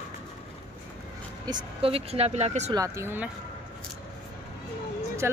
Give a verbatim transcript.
इसको भी खिला पिला के सुलाती हूँ मैं।